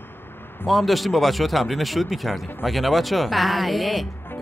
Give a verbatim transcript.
ما هم داشتیم با بچه‌ها تمرین شوت می‌کردیم. مگه نه بچه‌ها؟ بله.